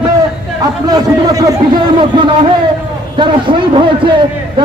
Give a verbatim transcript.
আপনারা শুধুমাত্র বিজয়ের মধ্যে না হয়ে যারা শহীদ হয়েছে